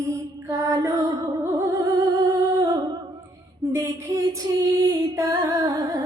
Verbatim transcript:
কালো দেখেছি তা